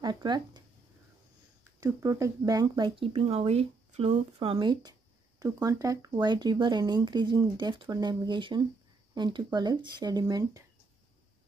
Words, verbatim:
attract, to protect bank by keeping away flow from it, to contract wide river and increasing depth for navigation, and to collect sediment.